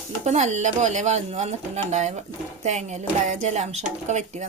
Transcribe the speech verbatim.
ഇതിപ്പോൾ നല്ലപോലെ വന്ന് വന്നിട്ടുണ്ടായ തേങ്ങയിലുണ്ടായ ജലാംശമൊക്കെ വറ്റി